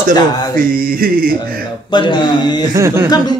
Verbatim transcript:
Terufi. Pedis. Kan